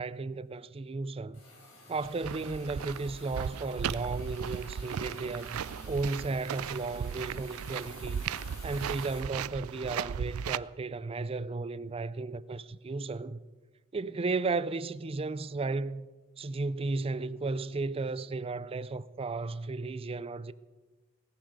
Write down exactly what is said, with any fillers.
hiking the Constitution after being under British laws for long. Indians needed their own set of laws built on equality and freedom. Doctor B R Ambedkar played a major role in writing the Constitution. It gave every citizen's rights, duties, and equal status regardless of caste, religion, or gender.